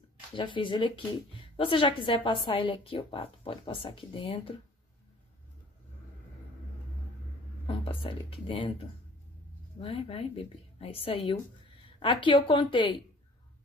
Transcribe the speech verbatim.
Já fiz ele aqui. Se você já quiser passar ele aqui, o pato pode passar aqui dentro. Vamos passar ele aqui dentro. Vai, vai, bebê. Aí saiu. Aqui eu contei